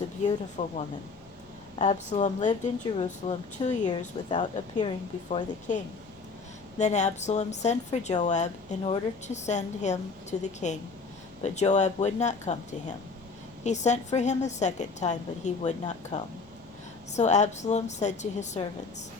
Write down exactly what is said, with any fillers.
a beautiful woman. Absalom lived in Jerusalem two years without appearing before the king. Then Absalom sent for Joab in order to send him to the king, but Joab would not come to him. He sent for him a second time, but he would not come. So Absalom said to his servants,